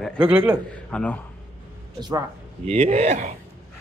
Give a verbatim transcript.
Look, look, look. I know. Let's rock. Yeah.